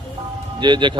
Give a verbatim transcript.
যে যেখানে